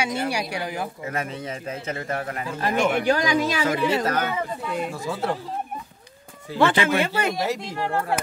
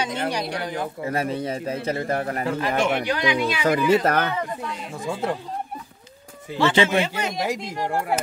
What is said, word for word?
La niña quiero yo. Es la niña, échale usted con la niña. Yo la niña. Sobrinita. Nosotros. Vos también, pues.